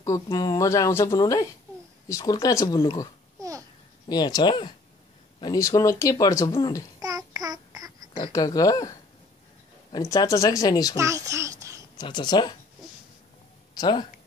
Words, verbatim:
मजा आउँछ बुन्नुलाई? स्कुल कहाँ छ बुन्नुको? यहाँ छ। अनि स्कुलमा के पढ्छ बुन्नुले? काका। अनि चाचा छ कि छैन स्कुल? चाचा छ? छ।